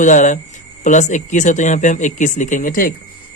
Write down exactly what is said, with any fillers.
जा रहा है, प्लस इक्कीस है तो यहाँ पे हम इक्कीस लिखेंगे। ठीक,